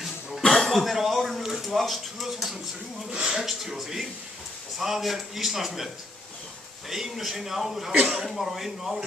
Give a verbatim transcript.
Frá er á árinu urðu alls tvö þúsund þrjú hundruð sextíu og þrír og það er Íslandsmet. Einu sinni áður hafa dómar á einu ári